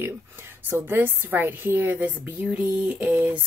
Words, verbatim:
you. So this right here, this beauty is